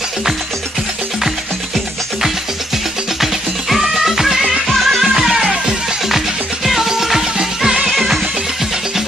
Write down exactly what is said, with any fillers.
(no speech)